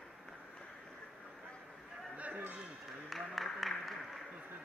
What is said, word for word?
Извините, Ивана это нет.